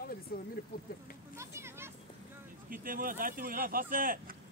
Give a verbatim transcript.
Quittez-moi, arrêtez-moi, grave, français.